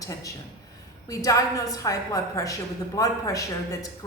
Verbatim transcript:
hypertension. We diagnose high blood pressure with a blood pressure that's